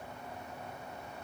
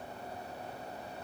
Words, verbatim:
(no speech)